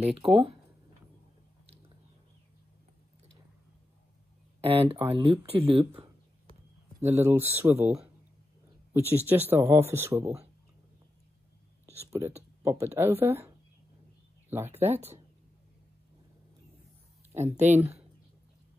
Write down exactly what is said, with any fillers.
let go, and I loop to loop the little swivel, which is just a half a swivel. Just put it, pop it over like that, and then